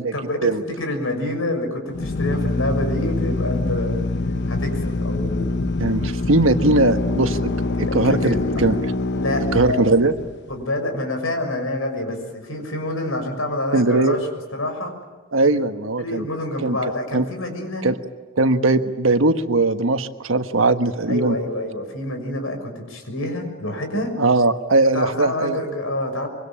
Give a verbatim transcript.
طب أكيد. انت تفتكر المدينة اللي كنت بتشتريها في اللعبة دي تبقى انت هتكسب او كان في مدينة، بص القاهرة كانت كان لا. القاهرة كانت غالية. خد بالك، ما انا فاهم ان هي غالية، بس في في مدن عشان تعمل عليها اسكندرية، جراج بصراحة. ايوه ما هو تشتري كان مدن جنب كان بعض، لا كان في كان مدينة. كان كان بي- بيروت ودمشق مش عارف وعدن ايوه تقريبا. ايوه ايوه، في مدينة بقى كنت بتشتريها لوحدها اه أي- وتعرف تعمل لوحدها عليها ايوه. جر... اه تعرف